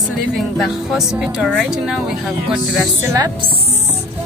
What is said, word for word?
Leaving the hospital right now, we have got the syllabus.